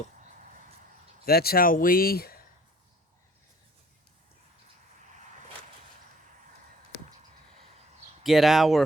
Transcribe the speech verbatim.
that's how we get our